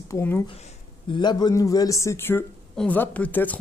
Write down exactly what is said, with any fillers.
pour nous. La bonne nouvelle, c'est que on va peut-être